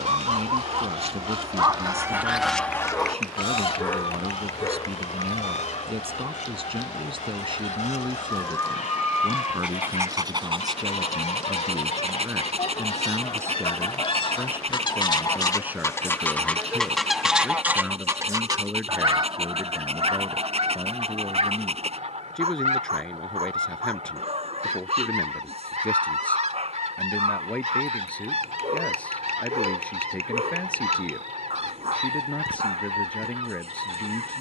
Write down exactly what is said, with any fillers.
Maybe flushed of her feet against the bottom. She dreaded over water with the speed of an arrow, yet stopped as gently as though she had merely floated there. One party came to the gaunt skeleton of the ancient wreck, and found the scattered, fresh-cut bones of the shark the girl had killed. A great cloud of corn-colored hair floated down about it, falling to her beneath. She was in the train on her way to Southampton, before she remembered its existence. And in that white bathing suit? Yes, I believe she's taken a fancy to you. She did not see that the jutting ribs of the ancient